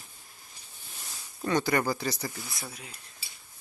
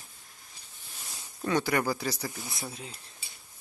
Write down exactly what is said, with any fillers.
Кому треба триста п'ятдесят гривень.